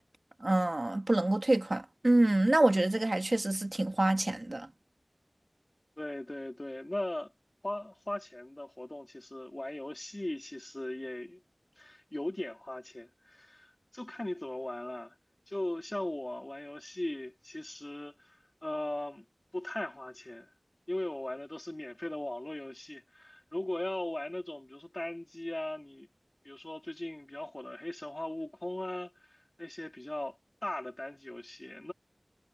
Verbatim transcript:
嗯，不能够退款。嗯，那我觉得这个还确实是挺花钱的。对对对，那花花钱的活动，其实玩游戏其实也有点花钱，就看你怎么玩了。就像我玩游戏，其实呃不太花钱，因为我玩的都是免费的网络游戏。如果要玩那种，比如说单机啊，你比如说最近比较火的《黑神话：悟空》啊，那些比较大的单机游戏，